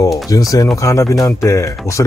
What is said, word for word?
純正のカーナビなんて恐れ